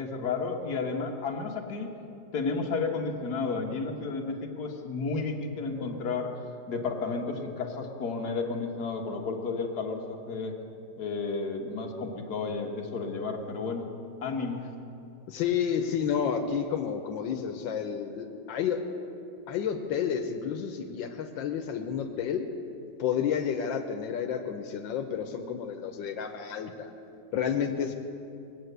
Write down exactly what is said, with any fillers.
es raro y además, al menos aquí tenemos aire acondicionado. Allí en la Ciudad de México es muy difícil encontrar departamentos y casas con aire acondicionado, con lo cual todavía el calor se hace eh, más complicado de, de sobrellevar. Pero bueno, ánimo. Sí, sí, no, aquí como, como dices, o sea, el, hay, hay hoteles, incluso si viajas, tal vez algún hotel podría llegar a tener aire acondicionado, pero son como de los de gama alta. Realmente es